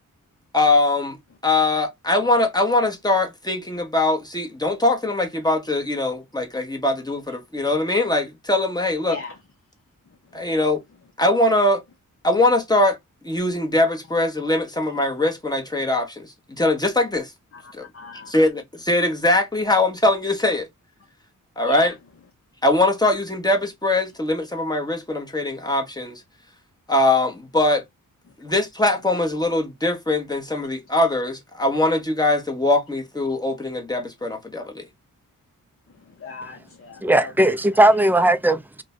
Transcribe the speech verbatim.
Um, uh, I wanna I wanna start thinking about. See, don't talk to them like you're about to, you know, like like you're about to do it for the, you know what I mean? Like tell them, hey, look, Yeah. you know, I wanna I wanna start using debit spreads to limit some of my risk when I trade options. You tell it just like this. Say it say it exactly how I'm telling you to say it. All Yeah. right. I want to start using debit spreads to limit some of my risk when I'm trading options. Um, but this platform is a little different than some of the others. I wanted you guys to walk me through opening a debit spread on Fidelity. Gotcha. Yeah, it- she probably will have to